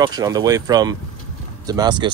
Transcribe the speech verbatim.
on the way from Damascus